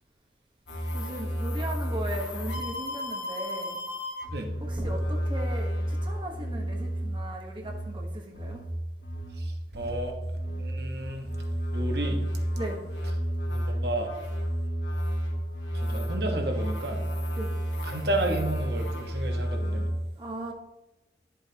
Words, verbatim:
요즘 요리하는 거에 관심이 생겼는데 네. 혹시 어떻게 추천하시는 레시피나 요리 같은 거 있으신가요? 어, 음, 요리 네. 뭔가 저는 혼자 살다 보니까 네. 간단하게 해먹는 걸 좀 중요시 하거든요. 아